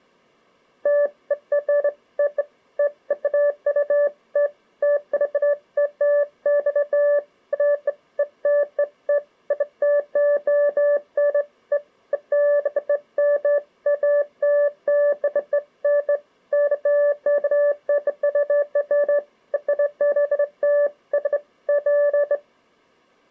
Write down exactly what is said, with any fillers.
(no speech)